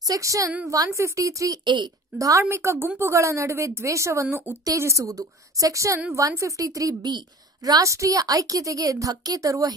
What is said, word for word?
Section one fifty three A ಧಾರ್ಮಿಕ ಗುಂಪುಗಳ ನಡುವೆ ದ್ವೇಷವನ್ನು ಉತ್ತೇಜಿಸುವುದು. Section one fifty three B ರಾಷ್ಟ್ರೀಯ ಐಕ್ಯತೆಗೆ ಧಕ್ಕೆ ತರುವ